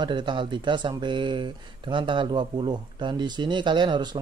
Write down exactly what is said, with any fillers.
dari tanggal tiga sampai dengan tanggal dua puluh, dan di sini kalian harus